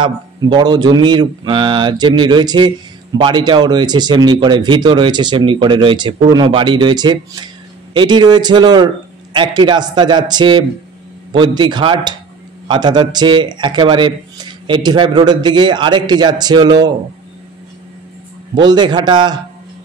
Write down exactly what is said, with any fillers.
বড় জমির যেমনি রয়েছে বাড়িটাও রয়েছে সেমনি করে, ভিতর রয়েছে সেমনি করে রয়েছে, পুরনো বাড়ি রয়েছে। এটি রয়েছে হলো একটি রাস্তা যাচ্ছে বৈদ্যিঘাট, অর্থাৎ হচ্ছে একেবারে এইটটি ফাইভ রোডের দিকে, আরেকটি যাচ্ছে হলো বলদেঘাটা